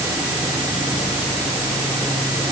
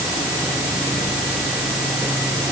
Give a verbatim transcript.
(no speech)